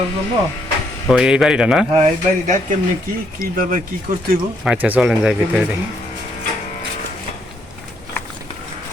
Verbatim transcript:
ও এই বাড়িটা না? হ্যাঁ এই বাড়িটা কেমনি কি কিভাবে কি করতে হইব। আচ্ছা চলেন যাই ভিতরে দেখি।